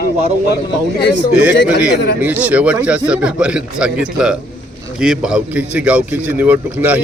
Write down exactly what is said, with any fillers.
वारंवार एक मिनिट, मी शेवटच्या सभेपर्यंत सांगितलं की भावकीची गावकीची निवडणूक नाही.